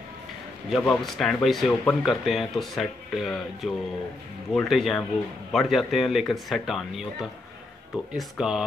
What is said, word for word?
जब आप stand by से ओपन करते हैं तो सेट जो वोल्टेज हैं वो बढ़ जाते हैं लेकिन सेट ऑन नहीं होता। तो इसका